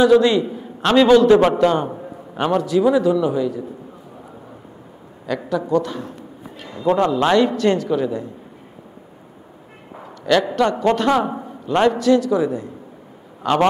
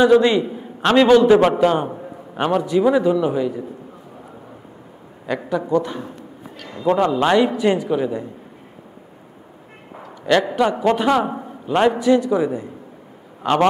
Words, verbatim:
যদি আমি বলতে পারতাম আমার জীবনে ধন্য হয়ে যেত। একটা কথা গোটা লাইফ চেঞ্জ করে দেয়, একটা কথা লাইফ চেঞ্জ করে দেয়। আবার